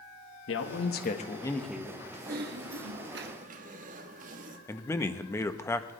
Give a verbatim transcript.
The outline sketch will indicate it. And many had made a practice